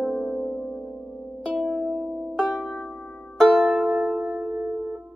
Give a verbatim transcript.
(no speech)